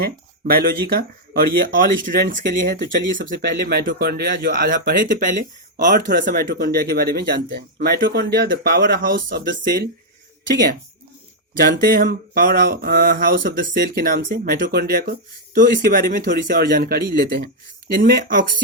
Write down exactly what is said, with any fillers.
है बायोलॉजी का, और ये ऑल स्टूडेंट्स के लिए है। तो चलिए सबसे पहले माइटोकॉन्ड्रिया जो आधा पढ़े थे पहले, और थोड़ा सा माइटोकॉन्ड्रिया के बारे में जानते हैं। Mitochondria the power house of the cell, ठीक है, जानते हैं हम power house of the cell के नाम से माइटोकॉन्ड्रिया को। तो इसके बारे में थोड़ी सी और जानकारी लेते हैं। इनमें ऑक्सी